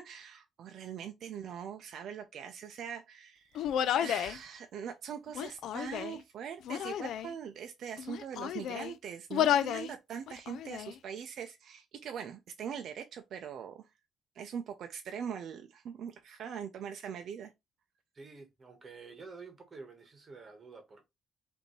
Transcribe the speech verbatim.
o realmente no sabe lo que hace, o sea... What are they? No, son cosas tan they? fuertes, What igual con este asunto What de los migrantes, ¿no? What are they? A tanta What gente a sus países, y que bueno, está en el derecho, pero es un poco extremo el, ajá, en tomar esa medida. Sí, aunque yo le doy un poco de beneficio de la duda,